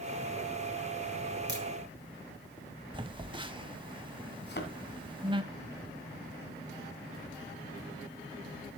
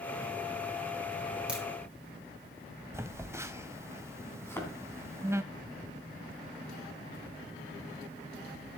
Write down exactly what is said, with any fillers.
(no speech)